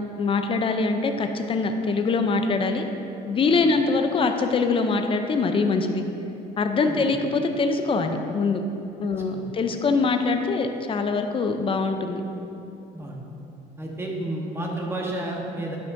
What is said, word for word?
మాట్లాడాలి అంటే ఖచ్చితంగా తెలుగులో మాట్లాడాలి. వీలైనంత వరకు అచ్చ తెలుగులో మాట్లాడితే మరీ మంచిది. అర్థం తెలియకపోతే తెలుసుకోవాలి ముందు. ఆహ్, తెలుసుకొని మాట్లాడితే చాలా వరకు బావుంటుంది. బావుంది. అయితే హ్మ్, మాతృభాష మీద